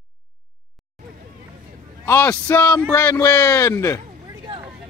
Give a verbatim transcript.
Awesome, Brenwyn!